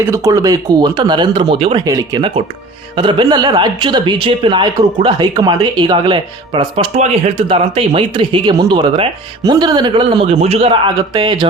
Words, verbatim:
ತೆಗೆದುಕೊಳ್ಳಬೇಕು ಅಂತ ನರೇಂದ್ರ ಮೋದಿ ಅವರು ಹೇಳಿಕೆಯನ್ನು ಕೊಟ್ಟರು. ಅದರ ಬೆನ್ನಲ್ಲೇ ರಾಜ್ಯದ ಬಿಜೆಪಿ ನಾಯಕರು ಕೂಡ ಹೈಕಮಾಂಡ್ಗೆ ಈಗಾಗಲೇ ಬಹಳ ಸ್ಪಷ್ಟವಾಗಿ ಹೇಳ್ತಿದ್ದಾರಂತೆ, ಈ ಮೈತ್ರಿ ಹೀಗೆ ಮುಂದುವರೆದರೆ ಮುಂದಿನ ದಿನಗಳಲ್ಲಿ ನಮಗೆ ಮುಜುಗರ ಆಗುತ್ತೆ,